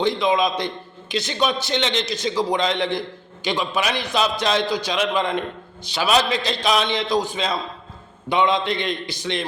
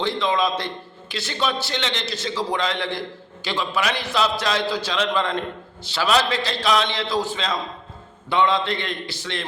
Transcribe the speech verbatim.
वही दौड़ाते। किसी को अच्छे लगे, किसी को बुराई लगे, कि कोई पुरानी साहब चाहे तो चरण वराने, समाज में कई कहानी है तो उसमें हम दौड़ाते गए। इसलिए